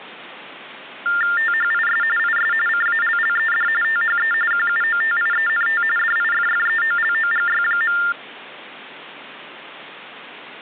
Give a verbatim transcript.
(no speech)